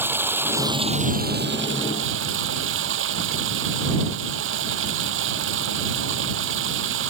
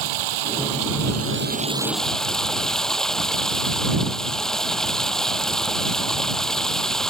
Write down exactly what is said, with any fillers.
(no speech)